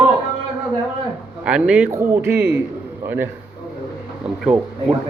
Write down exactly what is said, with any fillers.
อันนี้คู่ที่เนี่ยนำโชคคุณ